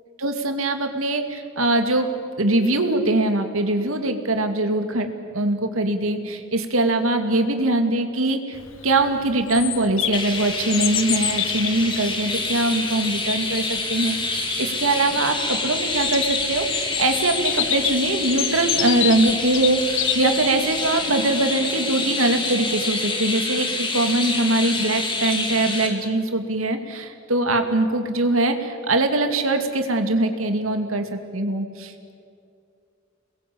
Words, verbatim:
तो उस समय आप अपने अ, जो रिव्यू होते हैं वहाँ पे रिव्यू देखकर आप ज़रूर ख उनको खरीदें। इसके अलावा आप ये भी ध्यान दें कि क्या उनकी रिटर्न पॉलिसी अगर वो अच्छी नहीं है, अच्छे नहीं निकलते हैं तो क्या उनको हम रिटर्न कर सकते हैं। इसके अलावा आप कपड़ों में क्या कर सकते हो, ऐसे अपने कपड़े चुनिए न्यूट्रल अ, रंग के हो या फिर ऐसे जो आप बदल-बदल के दो तीन अलग तरीके से हो सकते हैं। जैसे एक कॉमन हमारी ब्लैक पैंट है, ब्लैक जीन्स होती है, तो आप उनको जो है अलग-अलग शर्ट्स के साथ जो है कैरी ऑन कर सकते हो।